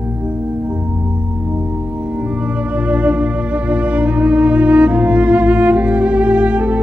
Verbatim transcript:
(no speech)